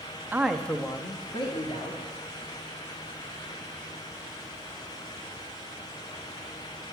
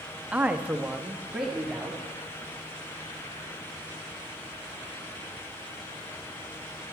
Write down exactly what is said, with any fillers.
I, for one, greatly doubt